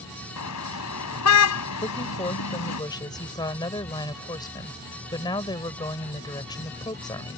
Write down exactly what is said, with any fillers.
Looking forth from the bushes he saw another line of horsemen, but now they were going in the direction of Pope's army.